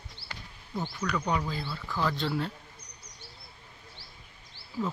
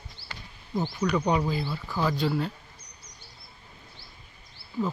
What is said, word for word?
বক ফুলটা পারবো এবার খাওয়ার জন্যে।